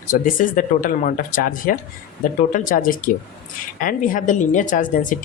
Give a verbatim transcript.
So this is the total amount of charge here. The total charge is Q, and we have the linear charge density